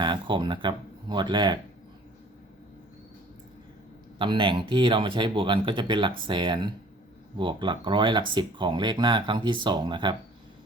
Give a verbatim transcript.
หาคมนะครับงวดแรกตำแหน่งที่เรามาใช้บวกกันก็จะเป็นหลักแสนบวกหลักร้อยหลักสิบของเลขหน้าครั้งที่สองนะครับ